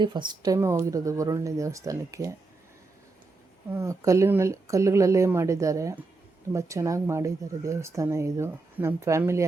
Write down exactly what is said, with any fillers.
First ಟೈಮೇ ಹೋಗಿರೋದು ವರುಣಿ ದೇವಸ್ಥಾನಕ್ಕೆ. ಕಲ್ಲಿನಲ್ಲಿ ಕಲ್ಲುಗಳಲ್ಲೇ ಮಾಡಿದ್ದಾರೆ, ತುಂಬ ಚೆನ್ನಾಗಿ ಮಾಡಿದ್ದಾರೆ ದೇವಸ್ಥಾನ ಇದು. ನಮ್ಮ ಫ್ಯಾಮಿಲಿ